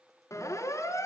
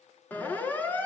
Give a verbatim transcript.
(no speech)